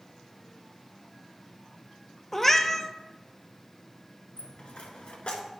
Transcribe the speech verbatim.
(no speech)